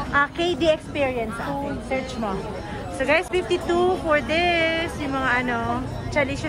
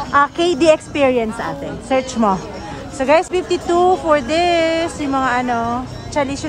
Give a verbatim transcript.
Uh, K D experience ate. Search mo. So guys, fifty-two for this. Yung mga ano, chalice